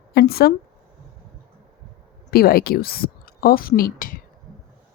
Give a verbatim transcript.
and some P Y Qs of NEET.